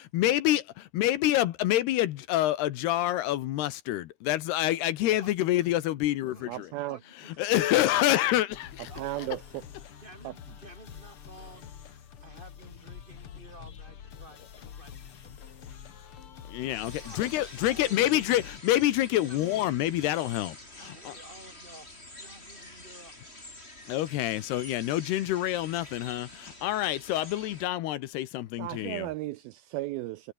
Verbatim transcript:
Maybe, maybe a maybe a a, a jar of mustard. That's I, I can't think of anything else that would be in your refrigerator. A pound, a pound of. A, yeah. Okay. Drink it. Drink it. Maybe drink. Maybe drink it warm. Maybe that'll help. Okay, so yeah, no ginger ale, nothing, huh? All right, so I believe Don wanted to say something I to you. I need to say this.